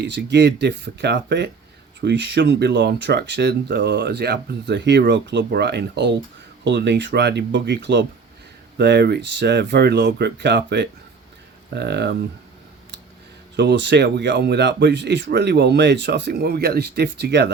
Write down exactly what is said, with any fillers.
It's a geared diff for carpet, so we shouldn't be low on traction, though as it happens the Hero Club we're at in Hull, Hull and East Riding Buggy Club, there it's uh, very low grip carpet. Um, so we'll see how we get on with that, but it's, it's really well made, so I think when we get this diff together